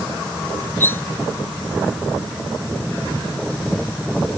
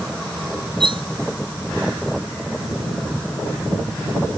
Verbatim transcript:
(no speech)